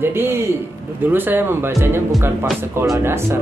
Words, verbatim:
Jadi dulu saya membacanya bukan pas sekolah dasar.